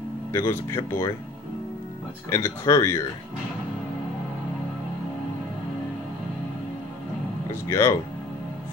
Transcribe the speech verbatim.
There goes the Pip-Boy. Let's go. And the Courier. Let's go.